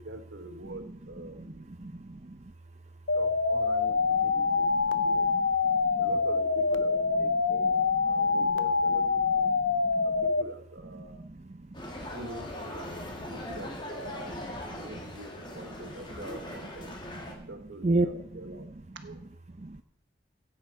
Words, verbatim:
enter what uh, top online stupidity can do. A lot of the people that we make famous and make them celebrities are people that are too self-centered, too self-centered, just so they Yeah. can get along.